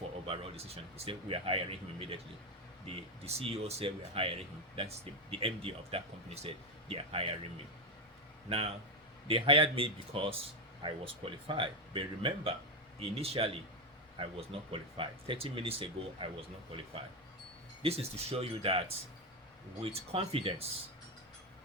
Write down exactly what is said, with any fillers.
for overall decision. He said, we are hiring him immediately. The, the C E O said, we are hiring him. That's the, the M D of that company said, they are hiring me. Now, they hired me because I was qualified. But remember, initially, I was not qualified. thirty minutes ago, I was not qualified. This is to show you that with confidence,